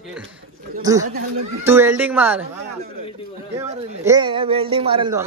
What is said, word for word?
तू welding मार, ए welding मारेल तो